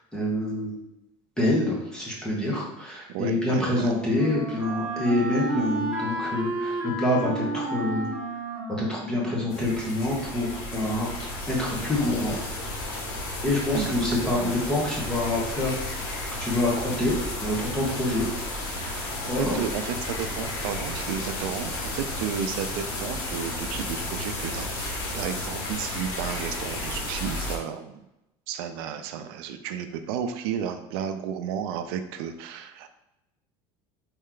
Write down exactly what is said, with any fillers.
heu, belle, si je peux dire et Ouais. bien présentée, bien et même, heu, donc heu, le plat va être, heu, va être bien présenté au client pour, ben, être plus gourmand et je pense que c'est pas le plan que tu vas faire que tu vas compter, heu, dans ton projet. En fait, Voilà. heu, en fait, ça dépend pardon, parce que ça t'interromps. En fait, heu, ça dépend de du type de projet que tu as. Par exemple, si tu as un restaurant de sushi, ça ça n'a ça tu ne peux pas offrir un plat gourmand avec, heu